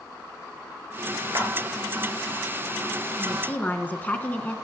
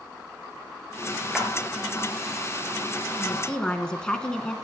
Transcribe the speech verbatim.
The sea lion was attacking an ant.